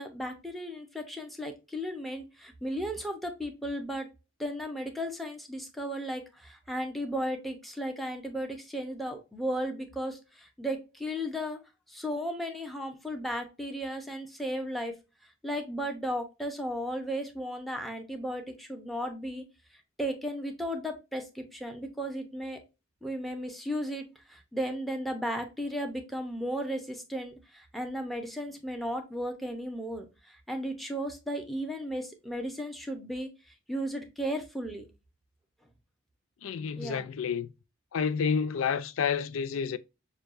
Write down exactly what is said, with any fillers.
bacterial infections like killed men, millions of the people. But then the medical science discovered like antibiotics like antibiotics changed the world because they killed the so many harmful bacteria and save life. Like, but doctors always warn the antibiotic should not be taken without the prescription because it may we may misuse it. Then then the bacteria become more resistant and the medicines may not work anymore. And it shows that even mes- medicines should be used carefully. Yeah. Exactly. I think lifestyles diseases